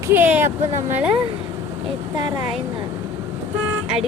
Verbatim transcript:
Okay, അപ്പോൾ നമ്മൾ എത്താറായി.